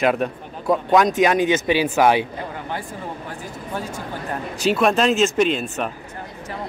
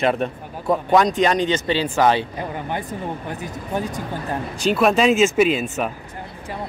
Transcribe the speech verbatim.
Qu- quanti anni di esperienza hai? Eh, oramai sono quasi, quasi cinquanta anni. cinquanta anni di esperienza? Diciamo